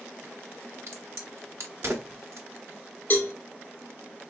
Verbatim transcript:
(no speech)